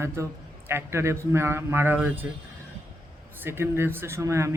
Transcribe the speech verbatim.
হয়তো একটা রেপস মারা হয়েছে, সেকেন্ড রেপসের সময় আমি